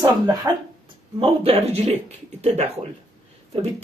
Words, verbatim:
وصل لحد موضع رجليك التداخل، فبالتالي